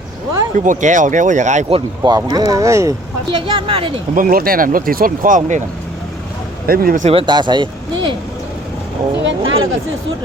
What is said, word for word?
คือพวกแกออกได้ว่าอยากอายคนปอบมึงเอ้ยเกียร์ย่านมากเลยนี่เบิ้งรถแน่นั่นรถสีส้นข้อมึงได้นั่นเฮ้ยมึงจะไปซื้อแว่นตาใส่นี่ซื้อแว่นตาแล้วก็ซื้อชุด